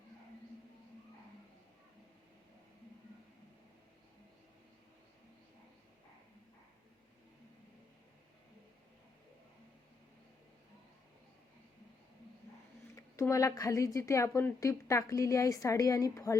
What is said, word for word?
तुम्हाला खाली जिथे आपण टीप टाकलेली आहे साडी आणि फॉल